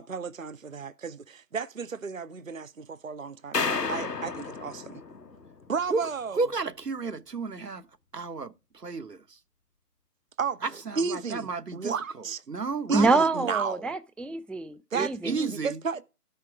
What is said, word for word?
Peloton for that, because that's been something that we've been asking for for a long time. I, I think it's awesome. Bravo! Who, who got to curate a two and a half hour playlist? Oh, that sounds easy. Like that might be difficult. What? No, right? no, no, that's easy. That's easy. easy. It's,